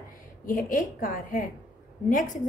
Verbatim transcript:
यह एक कार है। नेक्स्ट